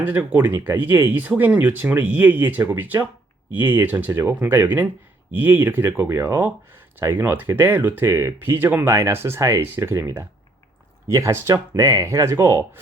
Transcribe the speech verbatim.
반대제곱 꼴이니까 이게 이 속에 있는 이 친구는 이 에이의 제곱이죠? 이 에이의 전체 제곱. 그러니까 여기는 이 에이 이렇게 될 거고요. 자, 여기는 어떻게 돼? 루트 b제곱 마이너스 사 에이씨 이렇게 됩니다. 이해 가시죠? 네, 해가지고